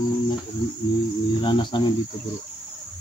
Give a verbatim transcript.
niranas namin dito bro.